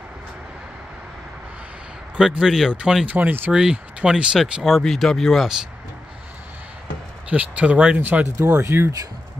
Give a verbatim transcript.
Quick video, twenty twenty-three twenty-six R B W S. Just to the right inside the door, a huge